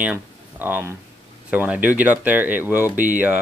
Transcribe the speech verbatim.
Um, so when I do get up there, it will be uh,